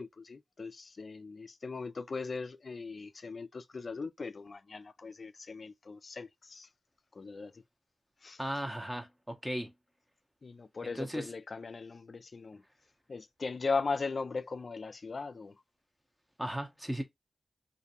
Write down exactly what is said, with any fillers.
tiempo, ¿sí? Entonces, en este momento puede ser eh, Cementos Cruz Azul, pero mañana puede ser Cementos Cemex, cosas así. Ah, ajá, ok. Y no por Entonces... eso pues, le cambian el nombre, sino es, tiene, lleva más el nombre como de la ciudad o... Ajá, sí, sí.